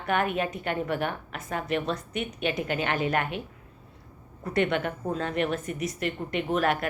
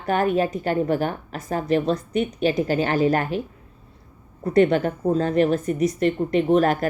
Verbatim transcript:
आकार या ठिकाणी बघा असा व्यवस्थित या ठिकाणी आलेला आहे. कुठे बघा कोणा व्यवस्थित दिसतोय, कुठे गोल आकार